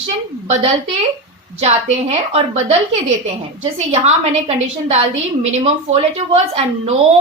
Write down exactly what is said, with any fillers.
बदलते जाते हैं और बदल के देते हैं। जैसे यहां मैंने कंडीशन डाल दी minimum four letter words and no